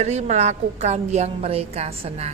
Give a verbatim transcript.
dari melakukan yang mereka senangi.